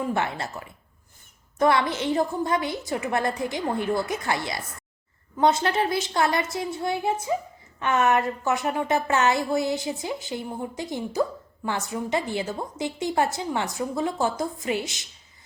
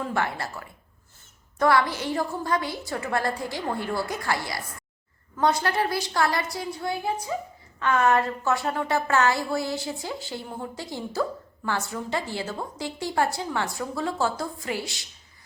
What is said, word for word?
বায়না করে। তো আমি এই রকমভাবেই ছোটোবেলা থেকে মহিরুহকে খাইয়ে আসি। মশলাটার বেশ কালার চেঞ্জ হয়ে গেছে আর কষানোটা প্রায় হয়ে এসেছে। সেই মুহূর্তে কিন্তু মাশরুমটা দিয়ে দেবো। দেখতেই পাচ্ছেন মাশরুমগুলো কত ফ্রেশ।